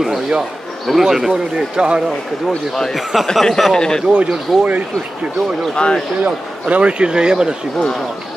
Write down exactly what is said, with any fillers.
O ja. Dobro žene. Odborode, Tahara, kad dođe sa ukama, dođe od gore, istušite, dođe od svojeg seljaka, a ne vrši zajeba da si Bog znao.